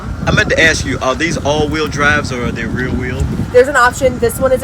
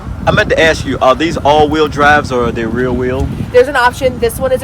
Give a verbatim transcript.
I meant to ask you, are these all-wheel drives or are they rear wheel? There's an option. This one is